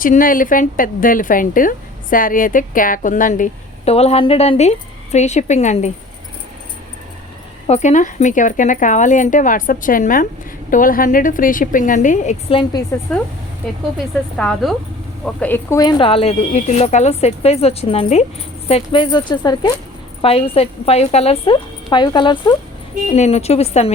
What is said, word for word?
చిన్న ఎలిఫెంట్, పెద్ద ఎలిఫెంట్ శారీ అయితే క్యాక్ ఉందండి. ట్వెల్వ్ హండ్రెడ్ అండి, ఫ్రీ షిప్పింగ్ అండి. ఓకేనా, మీకు ఎవరికైనా కావాలి అంటే వాట్సాప్ చేయండి ma'am. Twelve hundred free shipping అండి. ఎక్సలెంట్ పీసెస్, ఎక్కువ పీసెస్ కాదు, ఒక ఎక్కువ ఏం రాలేదు. వీటిల్లో కలర్ సెట్ వైజ్ వచ్చిందండి. సెట్ వైజ్ వచ్చేసరికి five set five colours five colours నేను చూపిస్తాను.